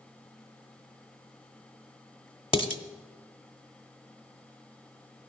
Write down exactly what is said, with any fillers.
(no speech)